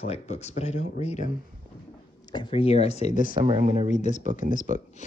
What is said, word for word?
collect books, but I don't read them. Every year I say, this summer I'm going to read this book and this book.